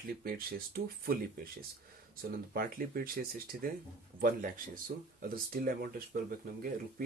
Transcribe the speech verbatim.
partly paid shares to fully paid shares. So ನಂದು partly paid shares ಎಷ್ಟಿದೆ one lakh shares. ಅದರ still amount ಎಷ್ಟು ಬರಬೇಕು ನಮಗೆ rupees